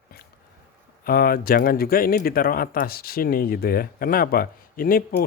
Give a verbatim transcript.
Uh, jangan juga ini ditaruh atas sini gitu ya. Karena apa? Ini